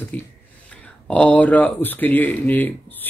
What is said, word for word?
सकी और उसके लिए